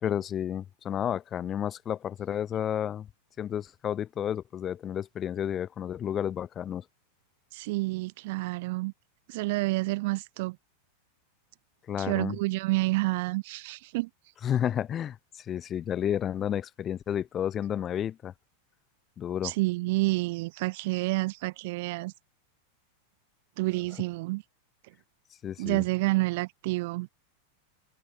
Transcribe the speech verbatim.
Pero sí, sonaba bacán, y más que la parcera esa, siendo scout y todo eso, pues debe tener experiencia y debe conocer lugares bacanos. Sí, claro. Eso lo debía ser más top. Qué Claro. orgullo, mi ahijada. Sí, sí, ya liderando en experiencias y todo siendo nuevita, duro. Sí, para que veas, para que veas. Durísimo. Sí, Ya sí. se ganó el activo.